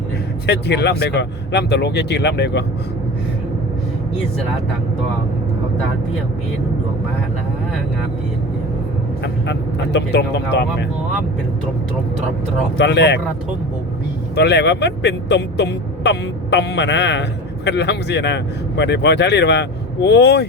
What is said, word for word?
แค่จืนล่ำได้กว่าล่ำตลกแค่จืนล่ำได้กว่าอิสระต่างต่อเอาตาเพียงบินดวงมาหน้างามอินอันอันอันตรมตรมตรมตรมเนี่ยเป็นตรมตรมตรมตรมตอนแรกระทมบ่มีตอนแรกว่ามันเป็นตรมตรมตำตำอ่ะนะมันล่ำเสียนะมาได้พอชาลีว่าโอ้ย